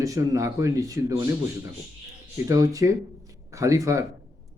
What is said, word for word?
না করে নিশ্চিন্ত মনে বসে থাকো। এটা হচ্ছে খালিফার